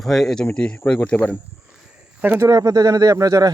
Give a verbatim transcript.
হয়ে এই জমিটি ক্রয় করতে পারেন। এখন চলুন আপনাদের জানিয়ে দিই, আপনারা যারা